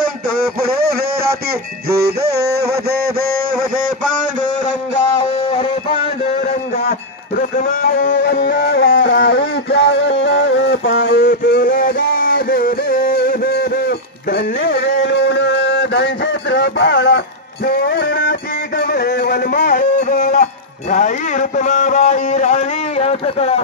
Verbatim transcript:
पुढे फेराती जय देव जय देव जय पांडुरंगा ओ हरे पांडुरंगा रुक्माई वल्लभा राईच्या वल्लभ पायी तुलजा जय देव जय देव धन्य वेलून धनक्षेत्र बाळा सुवर्णाची कमळे वनमाळे गोळा राई रुक्माबाई राणी या सकळा